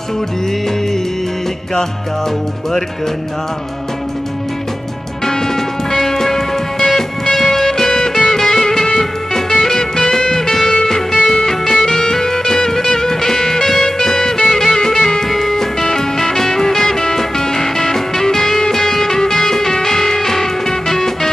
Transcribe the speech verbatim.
Sudikah kau berkenan?